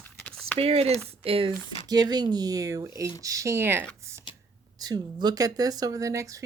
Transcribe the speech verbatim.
Spirit is, is giving you a chance to look at this over the next few